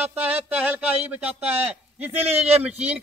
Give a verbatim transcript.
बचाता है, तहलका ही बचाता है। इसीलिए ये मशीन